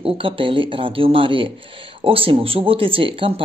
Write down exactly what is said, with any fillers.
u kapeli Radio Marije. Osim u Subotici, kampanja